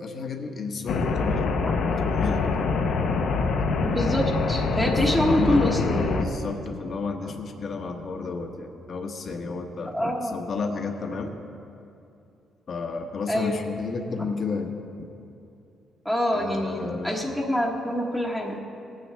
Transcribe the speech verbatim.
مبقاش في حاجات الصور مكملة. بالظبط، فهي بتعيش العمر كله اصلا. بالظبط، فاللي هو ما عنديش مشكلة مع الحوار دوت يعني، هو بس يعني هو انت بس اه. مطلع الحاجات تمام، فخلاص انا مش ايوه. محتاج اكتر من كده يعني. اه يعني آه، اي ثينك احنا عرفنا كل حاجه.